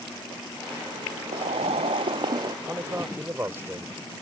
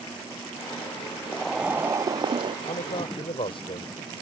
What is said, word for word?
How many classes have I got?